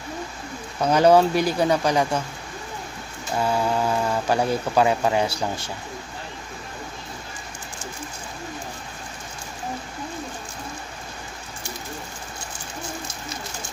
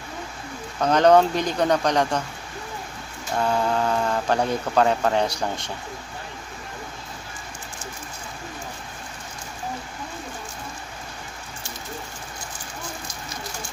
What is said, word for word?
Pangalawang bili ko na pala to. Uh, palagay ko pare-parehas lang siya.